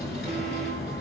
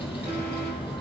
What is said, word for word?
(no speech)